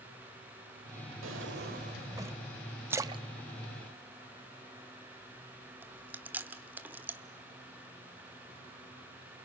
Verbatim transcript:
(no speech)